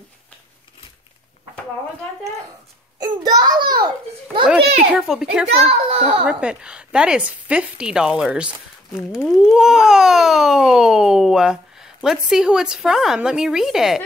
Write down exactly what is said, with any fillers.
Lala got that? Dollar. Oh, be careful, be careful. Don't rip it. That is fifty dollars. Whoa. Let's see who it's from. Let me read it.